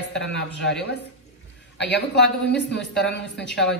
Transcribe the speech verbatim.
Сторона обжарилась. А я выкладываю мясную сторону сначала.